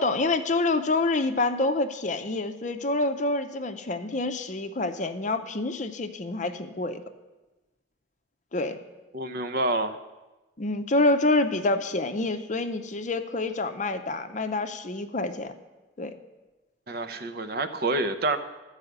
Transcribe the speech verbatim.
懂，因为周六周日一般都会便宜，所以周六周日基本全天十一块钱，你要平时去停还挺贵的。对，我明白了。嗯，周六周日比较便宜，所以你直接可以找麦达，麦达十一块钱。对，麦达十一块钱还可以，但是。